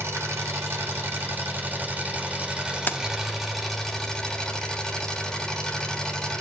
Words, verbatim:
(no speech)